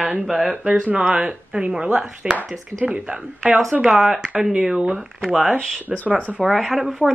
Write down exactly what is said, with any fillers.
but there's not any more left. They discontinued them. I also got a new blush. This one at Sephora. I had it before